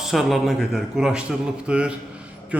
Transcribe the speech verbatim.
Açarlarına qədər quraşdırılıbdır.